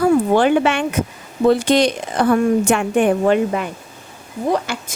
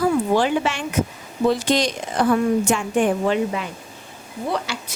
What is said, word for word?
हम world bank बोल के हम जानते हैं, वर्ल्ड बैंक वो एक्चुअली